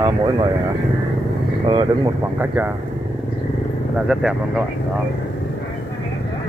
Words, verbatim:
À, mỗi người uh, đứng một khoảng cách uh, là rất đẹp luôn các bạn. Đó.